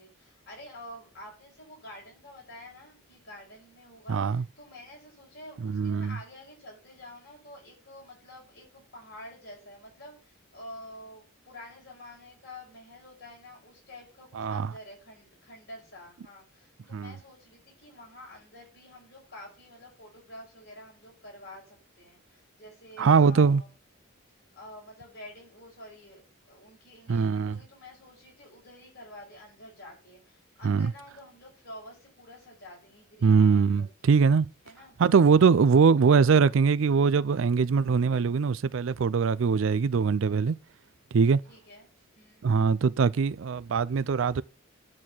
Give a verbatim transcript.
अरे अ, आपने जैसे वो गार्डन का बताया ना कि गार्डन में होगा, हाँ। तो मैंने ऐसे सोचा है उसके ना हम्म। आगे आगे चलते जाओ ना तो एक मतलब एक पहाड़ जैसा है, मतलब अ, पुराने जमाने का महल होता है ना उस टाइप का कुछ हाँ। अंदर है, खंड खंडर सा, हाँ। तो मैं हम्म। सोच रही थी कि वहां अंदर भी हम लोग काफी मतलब फोटोग्राफ्स वगैरह हम लोग करवा सकते हैं, जैसे हाँ वो तो। आ, अ, मतलब वेडिंग वो सॉरी उनकी एंगेजमेंट हम्म। होगी तो मैं सोच रही थी उधर ही करवा दे अंदर जाके। अंदर हम्म। ना मतलब हम लोग फ्लावर्स से पूरा सजा देंगे ग्रीन ग्रीन हम्म करके, ठीक है ना। है ना। हाँ तो वो तो वो वो ऐसा रखेंगे कि वो जब एंगेजमेंट होने वाली होगी ना उससे पहले फोटोग्राफी हो जाएगी दो घंटे पहले। ठीक है। ठीक है। हम्म। हाँ तो ताकि अ, बाद में तो रात